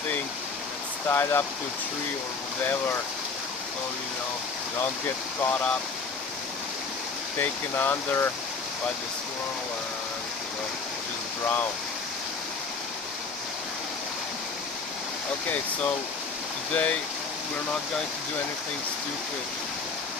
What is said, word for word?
thing that's tied up to a tree or whatever, so you know, you don't get caught up, taken under by the swirl and you know, just drown. Okay, so today we're not going to do anything stupid.